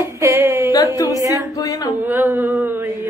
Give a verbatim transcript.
Da Tucci, please no.